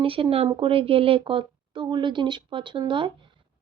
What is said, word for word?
জিনিসের নাম করে গেলে কতগুলো জিনিস পছন্দ হয়